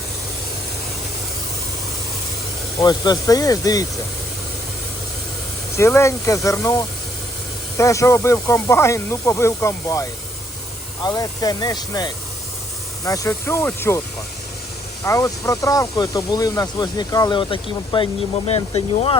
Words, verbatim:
Ось достаєш, дивіться. Ціленьке зерно. Те, що побив комбайн, ну побив комбайн. Але це не шнек. Значить, цього чітко. А от з протравкою, то були в нас возникали отакі певні моменти, нюанси.